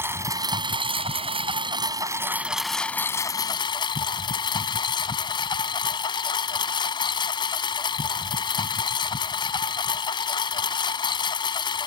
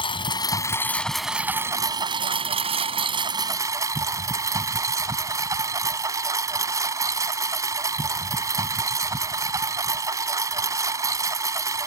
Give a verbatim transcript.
(no speech)